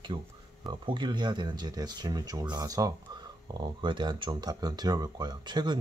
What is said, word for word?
어, 포기를 해야 되는지에 대해서 질문이 좀 올라와서 어, 그거에 대한 좀 답변을 드려볼 거예요. 최근